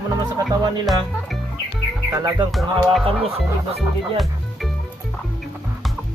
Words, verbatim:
mo naman sa katawan nila, talagang kung hawakan mo, sulit na sulit yan.